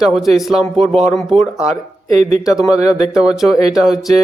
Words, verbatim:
হচ্ছে ইসলামপুর বহরমপুর, আর এই দিকটা তোমরা যেটা দেখতে পাচ্ছ এইটা হচ্ছে